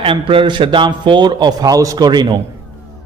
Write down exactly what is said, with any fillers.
Emperor Shaddam the fourth of House Corino.